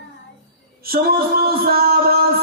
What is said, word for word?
সমস্ত সাহাবা